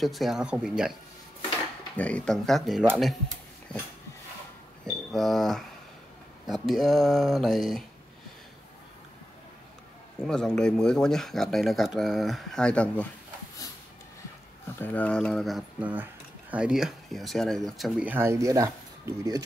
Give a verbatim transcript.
chiếc xe nó không bị nhảy nhảy tầng khác, nhảy loạn lên. Và gạt đĩa này cũng là dòng đời mới các bác nhé. Gạt này là gạt uh, hai tầng rồi. Gạt này là, là gạt uh, hai đĩa. Thì ở xe này được trang bị hai đĩa đạp, đủ đĩa